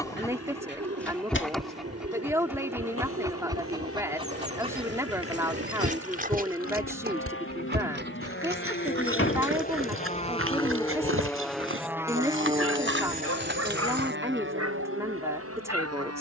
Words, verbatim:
and they fitted and were bought, but the old lady knew nothing about their being red, else she would never have allowed Karen who was born in red shoes to be confirmed. This would give you a variable method of giving the Christmas presents in this particular family, for as long as any of them could remember the tables.